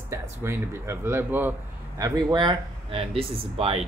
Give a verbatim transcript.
that's going to be available everywhere, and this is by